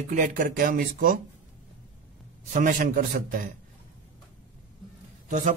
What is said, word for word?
Calculate करके हम इसको समेशन कर सकते हैं। तो सब